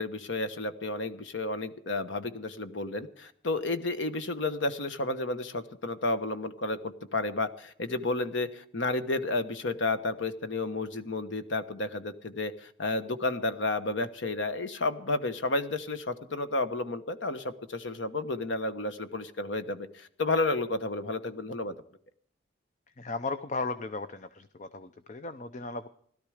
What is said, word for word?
বিষয়ে আসলে আপনি অনেক বিষয়ে অনেক আ ভাবে কিন্তু আসলে বললেন। তো এই যে এই বিষয়গুলো যদি আসলে সমাজের মধ্যে সচেতনতা অবলম্বন করা করতে পারে বা এই যে বললেন যে নারীদের আ বিষয়টা, তারপরে স্থানীয় মসজিদ মন্দির, তারপর দেখা যাচ্ছে যে আ দোকানদাররা বা ব্যবসায়ীরা এই সবভাবে সবাই যদি আসলে সচেতনতা অবলম্বন করে তাহলে সবকিছু আসলে সম্ভব। নদী-নালাগুলো আসলে পরিষ্কার হয়ে যাবে। তো ভালো লাগলো কথা বলে। ভালো থাকবেন। ধন্যবাদ আপনাকে। হ্যাঁ, আমারও খুব ভালো লাগলো এই ব্যাপারটা নিয়ে আপনার সাথে কথা বলতে পেরে। কারণ নদী-নালা